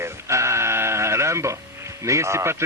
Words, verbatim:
Ah, Rambo, nije si patriot.